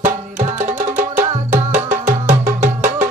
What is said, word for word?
(no speech)